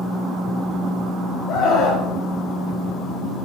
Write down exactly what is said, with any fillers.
(no speech)